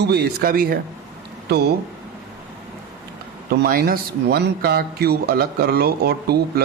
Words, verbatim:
cube ए इसका भी है, तो तो माइनस वन का क्यूब अलग कर लो और टू प्लस